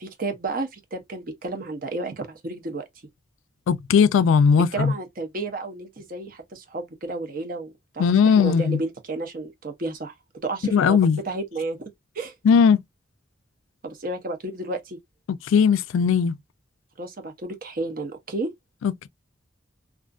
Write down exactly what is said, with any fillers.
في كتاب بقى في كتاب كان بيتكلم عن ده، ايه رايك ابعتهولك دلوقتي؟ اوكي طبعا بيتكلم موافقة. عن التربيه بقى، وان انت ازاي حتى الصحاب وكده والعيله، وتعرفي تفتحي مواضيع امم لبنتك يعني عشان تربيها صح، ما تقعش في حلوة قوي. الغلطات بتاعتنا يعني. امم خلاص، ايه رايك ابعتهولك دلوقتي؟ اوكي مستنية. خلاص، هبعتهولك حالا. اوكي. اوكي.